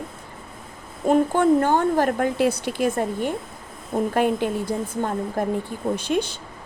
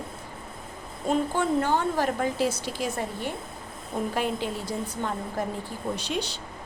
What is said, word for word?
उनको non verbal test के ज़रिए उनका इंटेलिजेंस मालूम करने की कोशिश